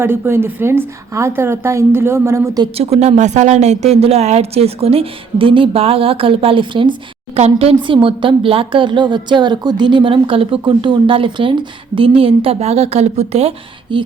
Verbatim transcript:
పడిపోయింది ఫ్రెండ్స్. ఆ తర్వాత ఇందులో మనము తెచ్చుకున్న మసాలాను అయితే ఇందులో యాడ్ చేసుకొని దీన్ని బాగా కలపాలి ఫ్రెండ్స్. కంటెన్సీ మొత్తం బ్లాక్ కలర్లో వచ్చే వరకు దీన్ని మనం కలుపుకుంటూ ఉండాలి ఫ్రెండ్స్. దీన్ని ఎంత బాగా కలిపితే ఈ